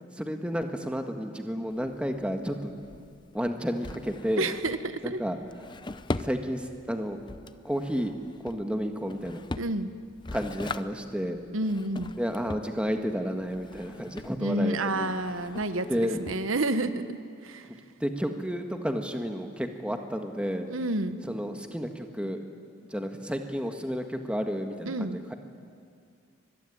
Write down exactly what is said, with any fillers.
それでなんかその後に自分も何回かちょっとワンチャンにかけてなんか最近あのコーヒー今度飲み行こうみたいな感じで話して、うん、でああ時間空いてたらないみたいな感じで断られて、うん、ああないやつですねで, で曲とかの趣味も結構あったので、うん、その好きな曲じゃなくて最近おすすめの曲あるみたいな感じで、うん